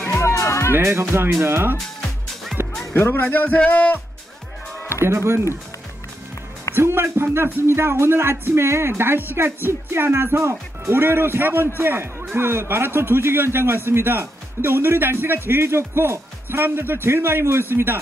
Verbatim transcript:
네, 감사합니다. 여러분 안녕하세요. 여러분 정말 반갑습니다. 오늘 아침에 날씨가 춥지 않아서 올해로 세 번째 그 마라톤 조직위원장 왔습니다. 근데 오늘의 날씨가 제일 좋고 사람들도 제일 많이 모였습니다.